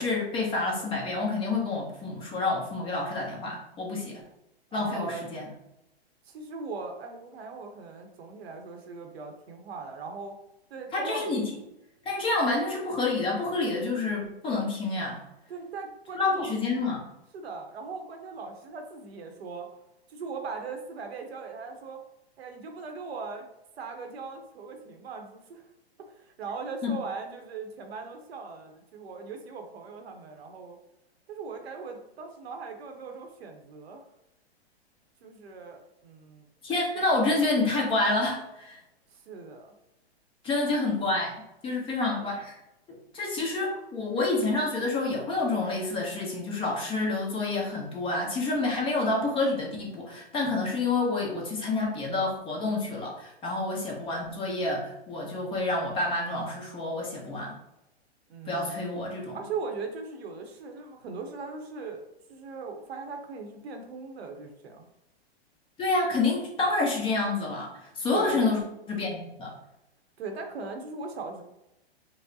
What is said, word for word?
是被罚了四百遍，我肯定会跟我父母说，让我父母给老师打电话，我不写，浪费我时哦，间。其实我，哎，我感觉我可能总体来说是个比较听话的，然后对，他支持你听，但是这样完全是不合理的，不合理的就是不能听呀，对，但关键老就浪费时间嘛。是的，然后关键老师他自己也说，就是我把这四百遍交给他，他说，哎呀，你就不能跟我撒个娇求个情嘛，就是，然后他说完，就是全班都笑了，就是我，尤其我朋友他们，然后，但是我感觉我当时脑海里根本没有这种选择，就是嗯，天呐，我真的觉得你太乖了，是的，真的就很乖，就是非常乖。这其实我我以前上学的时候也会有这种类似的事情，就是老师留的作业很多啊，其实没还没有到不合理的地步，但可能是因为我我去参加别的活动去了，然后我写不完作业，我就会让我爸妈跟老师说我写不完，不要催嗯，我这种。而且我觉得就是有的事，就是很多事它都是，就是我发现它可以是变通的，就是这样。对呀，肯定当然是这样子了，所有的事情都是变的。对，但可能就是我小时候。